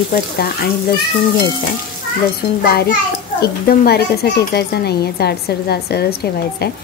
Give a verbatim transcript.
कढीपत्ता आणि लसूण घ्यायचा आहे। लसूण बारीक एकदम बारीक असा ठेचायचा नाही आहे, जाडसर जाडसरच ठेवायचा आहे।